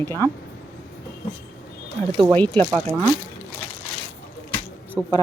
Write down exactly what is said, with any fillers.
பண்ணிக்கலாம். அடுத்து ஒயிட்டில் பார்க்கலாம். சூப்பராக